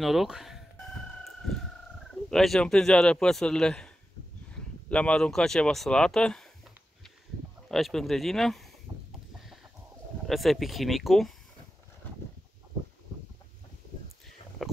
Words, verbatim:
Noroc. Aici în pânzeară păsările le-am aruncat ceva salată. Aici pe grădină. Asta e pichinicul.